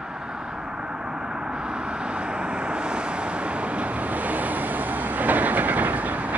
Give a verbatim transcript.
(no speech)